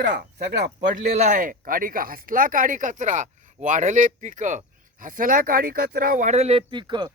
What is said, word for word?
सगळा पडलेला आहे. काडी का हसला काडी कचरा वाढले पीक, हसला काडी कचरा वाढले पीक.